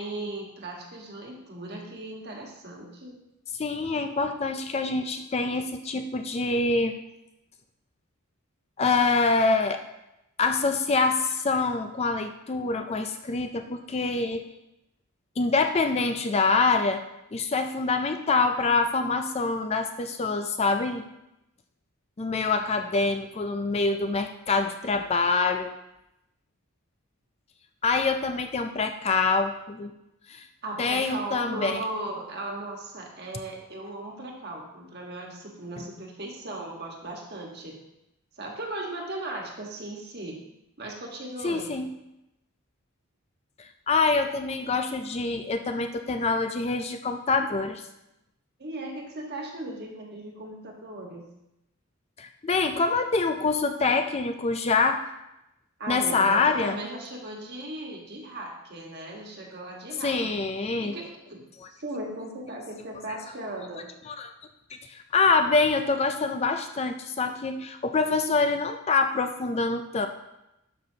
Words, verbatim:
Tem práticas de leitura, que interessante. Sim, é importante que a gente tenha esse tipo de é, associação com a leitura, com a escrita, porque, independente da área, isso é fundamental para a formação das pessoas, sabe? No meio acadêmico, no meio do mercado de trabalho. Aí eu também tenho um pré-cálculo, Ah, tenho também. pré-cálculo, ah, nossa, é, eu amo pré-cálculo. Para mim é uma disciplina assim, perfeição, eu gosto bastante. Sabe que eu gosto de matemática, sim, sim. Mas Sim, continuando. sim. Ah, eu também gosto de. Eu também estou tendo aula de rede de computadores. E é, o que que você está achando de redes de computadores? Bem, como eu tenho um curso técnico já Ah, nessa não, então tu área, também já chegou de, de hacker, né? Já chegou lá de hacker. E sim. que, sim, mas o que você tá, o que que você tá achando? Ah, bem, eu estou gostando bastante, só que o professor ele não está aprofundando tanto.